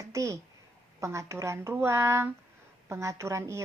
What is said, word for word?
seperti pengaturan ruang, pengaturan